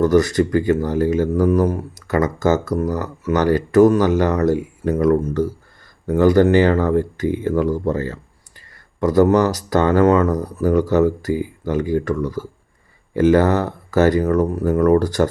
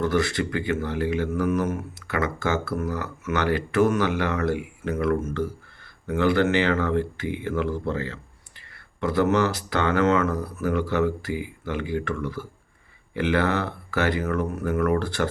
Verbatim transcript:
പ്രതിഷ്ഠിപ്പിക്കുന്ന അല്ലെങ്കിൽ എന്നെന്നും കണക്കാക്കുന്ന എന്നാൽ ഏറ്റവും നല്ല ആളിൽ നിങ്ങളുണ്ട്, നിങ്ങൾ തന്നെയാണ് ആ വ്യക്തി എന്നുള്ളത് പറയാം. പ്രഥമ സ്ഥാനമാണ് നിങ്ങൾക്ക് ആ വ്യക്തി നൽകിയിട്ടുള്ളത്. എല്ലാ കാര്യങ്ങളും നിങ്ങളോട് ചർച്ച